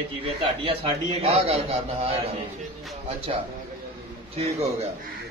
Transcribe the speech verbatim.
ਜੀਵੇ ਤੁਹਾਡੀ ਆ ਸਾਡੀ ਹੈ ਆ ਗੱਲ ਕਰਨਾ। ਹਾਂ ਅੱਛਾ ਠੀਕ ਹੋ ਗਿਆ।